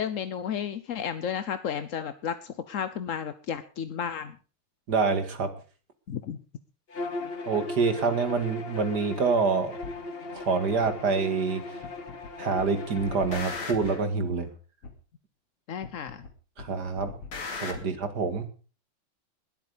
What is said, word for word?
เลือกเมนูให้ให้แอมด้วยนะคะเผื่อแอมจะแบบรักสุขภาพขึ้นมาแบบอยากกินบ้างได้เลยครับโอเคครับงั้นวันวันนี้ก็ขออนุญาตไปหาอะไรกินก่อนนะครับพูดแล้วก็หิวเลยได้ค่ะครับสวัสดีครับผม